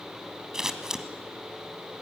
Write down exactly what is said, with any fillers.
(no speech)